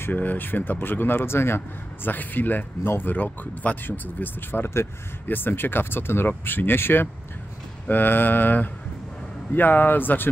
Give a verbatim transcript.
Święta Bożego Narodzenia, za chwilę nowy rok dwa tysiące dwudziesty czwarty. Jestem ciekaw, co ten rok przyniesie. Eee, ja zaczynam